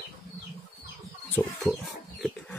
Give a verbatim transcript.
So put